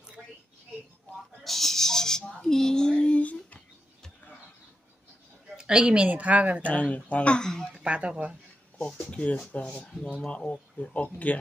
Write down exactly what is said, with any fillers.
ꯑꯩꯒꯤ ꯃꯤꯅꯤꯠ ꯐꯥꯒꯗ꯭ꯔꯥ? ꯐꯥꯒꯗ꯭ꯔꯥ? ꯄꯥ ꯇꯧꯕ. Okay, para. No más okay, okay.